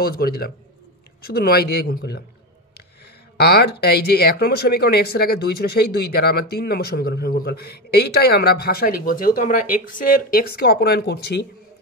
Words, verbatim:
সহজ করে দিলাম, শুধু নয় দিয়ে গুণ করলাম। আর এই যে এক নম্বর সমীকরণ এক্স এর আগে দুই ছিল, সেই দুই দ্বারা আমরা তিন নম্বর সমীকরণ গুণ করলাম। এইটাই আমরা ভাষায় লিখবো, যেহেতু আমরা এক্স এর এক্স কে অপনয়ন করছি,